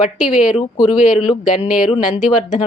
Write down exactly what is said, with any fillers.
పట్టివేరు, కురువేరులు, గన్నేరు, నందివర్ధన